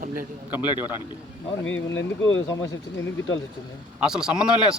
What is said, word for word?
Complaint ఇవ్వడానికి. ఎందుకు సమస్య వచ్చింది, ఎందుకు తిట్టాల్సి వచ్చింది? అసలు సంబంధం లేదు.